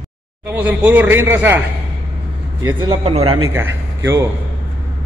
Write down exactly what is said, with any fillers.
Estamos en puro rin, raza. Y esta es la panorámica. ¿Qué hubo?